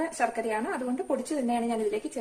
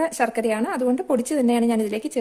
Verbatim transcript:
ശർക്കരയാണ്, അതുകൊണ്ട് പൊടിച്ച് തന്നെയാണ് ഞാൻ ഇതിലേക്ക്